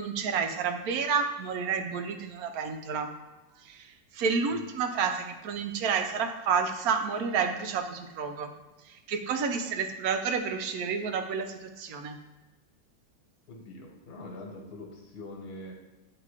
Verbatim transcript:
pronuncerai sarà vera, morirai bollito in una pentola. Se l'ultima frase che pronuncerai sarà falsa, morirai bruciato sul rogo. Che cosa disse l'esploratore per uscire vivo da quella situazione? Oddio, però non ha dato l'opzione